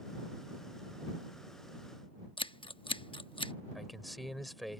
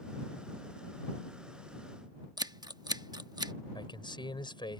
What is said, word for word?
I can see in his face